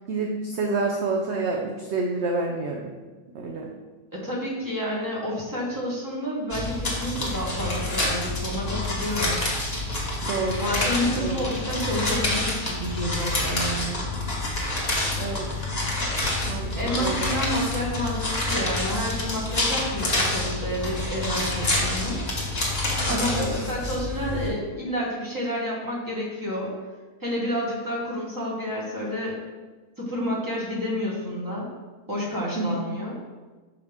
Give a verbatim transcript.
Gidip Sezar salataya üç yüz elli lira vermiyorum. Öyle. E tabii ki yani ofisten çalıştığında bence kesinlikle daha fazla vereceksin. Ona katılıyorum. Doğru. Ailenin sırf Evet. ofisten çalışabilmek için gidiyor zaten yani. Evet. Yani en basitinden makyaj malzemesi yani. Her gün makyaj yapmıyorsun sonuçta evde evden çalıştığında. Ama ofisten çalışınca e, illaki bir şeyler yapmak gerekiyor. Hele birazcık daha kurumsal bir yerse öyle sıfır makyaj gidemiyorsun da. Hoş karşılanmıyor.